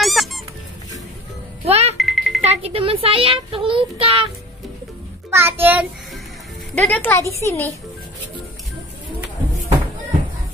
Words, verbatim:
Wah, kaki teman saya terluka. Paten, duduklah di sini.